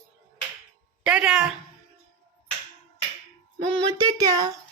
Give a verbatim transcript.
Tata মুম্মু, tata.